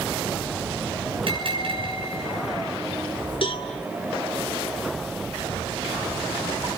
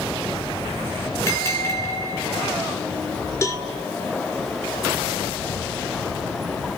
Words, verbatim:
(no speech)